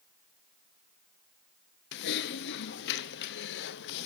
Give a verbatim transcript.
(no speech)